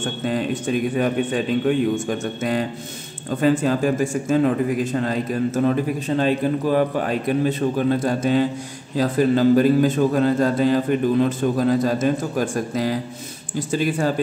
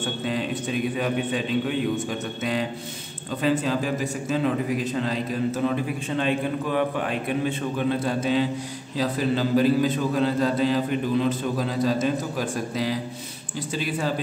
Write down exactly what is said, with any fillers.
सकते हैं। इस तरीके से आप इस सेटिंग को यूज़ कर सकते हैं। और फ्रेंड्स यहाँ पे आप देख सकते हैं नोटिफिकेशन आइकन। तो नोटिफिकेशन आइकन को आप आइकन में शो करना चाहते हैं या फिर नंबरिंग में शो करना चाहते हैं या फिर डू नॉट शो करना चाहते हैं तो कर सकते हैं। इस तरीके से आप